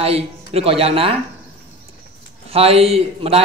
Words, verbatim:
hay rồi có dạng ná hay mà